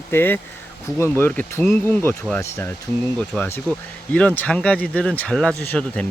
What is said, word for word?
때 국은 뭐 이렇게 둥근 거 좋아하시잖아요. 둥근 거 좋아하시고 이런 장가지들은 잘라 주셔도 됩니다.